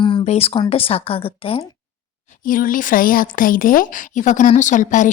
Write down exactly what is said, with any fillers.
ಬೇಯಿಸ್ಕೊಂಡ್ರೆ ಸಾಕಾಗುತ್ತೆ. ಈರುಳ್ಳಿ ಫ್ರೈ ಆಗ್ತಾ ಇದೆ. ಇವಾಗ ನಾನು ಸ್ವಲ್ಪ